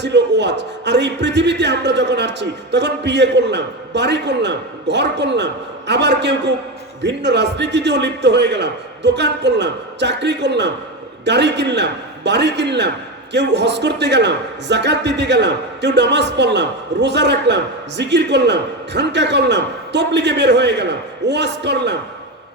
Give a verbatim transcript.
ছিল ওয়াজ। আর এই পৃথিবীতে আমরা যখন আসছি তখন বিয়ে করলাম, বাড়ি করলাম, ঘর করলাম, আবার কেউ কেউ ভিন্ন রাজনীতিতেও লিপ্ত হয়ে গেলাম, দোকান করলাম, চাকরি করলাম, গাড়ি কিনলাম, বাড়ি কিনলাম, কেউ হজ করতে গেলাম, যাকাত দিতে গেলাম, কেউ নামাজ পড়লাম, রোজা রাখলাম, জিকির করলাম, খানকা করলাম, তাবলীগে বের হয়ে গেলাম, ওয়াজ করলাম,